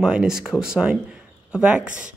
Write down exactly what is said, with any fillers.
minus cosine of x